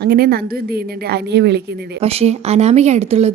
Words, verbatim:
അങ്ങനെ നന്ദു എന്ത് ചെയ്യുന്നുണ്ട്, അനിയെ വിളിക്കുന്നുണ്ട്. പക്ഷേ അനാമിക അടുത്തുള്ളത്